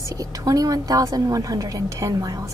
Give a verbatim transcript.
See, twenty-one thousand one hundred ten miles.